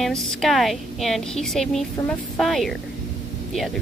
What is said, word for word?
I am Sky, and he saved me from a fire the other